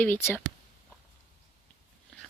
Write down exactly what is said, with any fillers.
Дивіться.